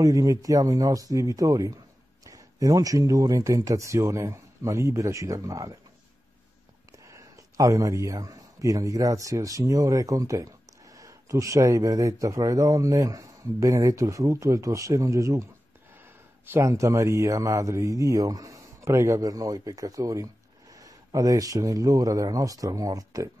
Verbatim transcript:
Li rimettiamo i nostri debitori e non ci indurre in tentazione, ma liberaci dal male. Ave Maria, piena di grazia, il Signore è con te. Tu sei benedetta fra le donne, benedetto il frutto del tuo seno, Gesù. Santa Maria, Madre di Dio, prega per noi peccatori, adesso e nell'ora della nostra morte.